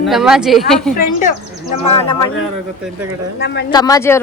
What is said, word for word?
ನಮ್ಮಾಜಿ friend ನಮ್ಮ ನಮ್ಮ ನಮ್ಮ ತಮ್ಮಾಜಿ ಅವರು